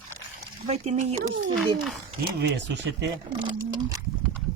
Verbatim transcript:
Давайте ми її ось сюди. І висушити. Угу.